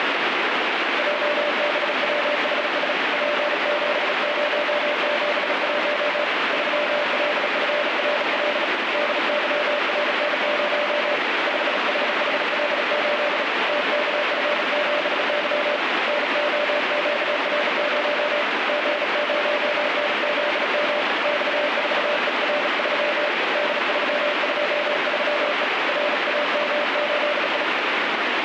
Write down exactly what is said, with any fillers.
(no speech)